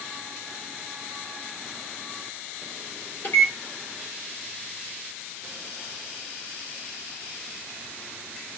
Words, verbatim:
(no speech)